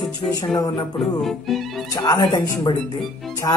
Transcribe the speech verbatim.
Situation లో ఉన్నప్పుడు చాలా టెన్షన్ పడిద్ది.